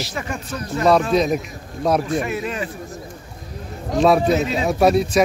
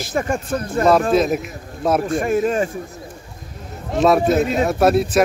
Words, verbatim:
الله يرضي عليك الله يرضي عليك الله يرضي عليك عطاني